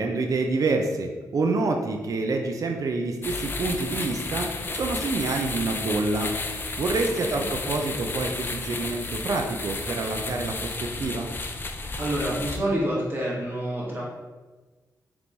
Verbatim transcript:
avendo idee diverse o noti che leggi sempre gli stessi punti di vista, sono segnali di una bolla. Vorresti a tal proposito qualche suggerimento pratico per allargare la prospettiva? Allora, di solito alterno tra